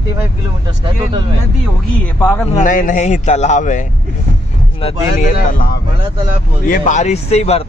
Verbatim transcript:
पैंतालीस किलोमीटर का टोटल में नदी होगी ये पागल नहीं नहीं तालाब है नदी नहीं है तालाब बड़ा तालाब ये बारिश से ही भरता